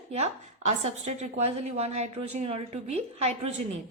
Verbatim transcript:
Yeah, our substrate requires only one hydrogen in order to be hydrogenate.